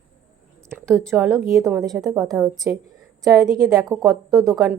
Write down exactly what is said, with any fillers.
তো চলো গিয়ে তোমাদের সাথে কথা হচ্ছে। চারিদিকে দেখো কত দোকান